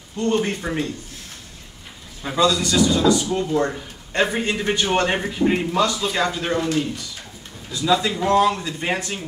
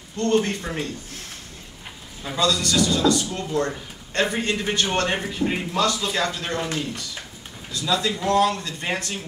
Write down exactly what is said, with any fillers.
Who will be for me? My brothers and sisters on the school board, every individual and every community must look after their own needs. There's nothing wrong with advancing